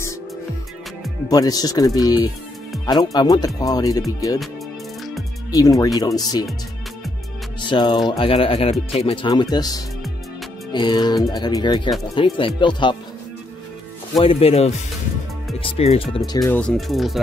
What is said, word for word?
but it's just going to be, I don't, I want the quality to be good, even where you don't see it. So I gotta, I gotta be, take my time with this, and I gotta be very careful. Thankfully, I built up quite a bit of experience with the materials and tools that